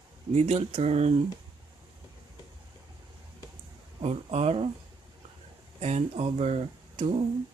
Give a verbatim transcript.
middle term or r n over two